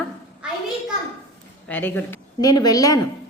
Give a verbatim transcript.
I will come. Very good. నేను వెళ్ళాను.